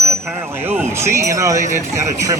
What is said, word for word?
Apparently, oh, see, you know, they did kind of trim